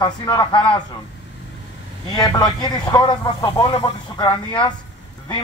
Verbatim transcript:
Τα σύνορα χαράζουν. Η εμπλοκή της χώρας μας στον πόλεμο της Ουκρανίας